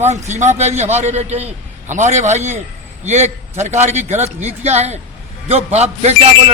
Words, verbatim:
हम सीमा पे भी हमारे बेटे हैं, हमारे भाई हैं। ये सरकार की गलत नीतियां हैं जो बाप बेटा को